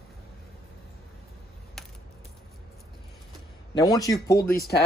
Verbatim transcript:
Now, once you've pulled these tabs